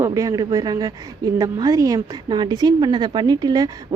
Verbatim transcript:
அப்படியே அங்கிட்டு போயிடுறாங்க. இந்த மாதிரி நான் டிசைன் பண்ணதை பண்ணிட்டு இல்லை